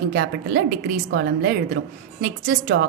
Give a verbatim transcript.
capital decrease column la எழுதுறோம். Next stock